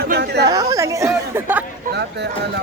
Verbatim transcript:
Ako lagi. Latte ala